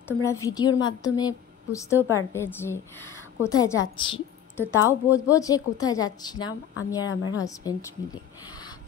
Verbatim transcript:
তোমরা ভিডিওর মাধ্যমে বুঝতেও পারবে যে কোথায় যাচ্ছি। তো তাও বলবো যে কোথায় যাচ্ছিলাম আমি আর আমার হাজব্যান্ড মিলে।